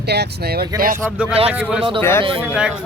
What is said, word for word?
tax নাই, এবার tax সব দোকানে কি বলে ট্যাক্স